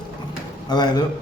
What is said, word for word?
അതായത്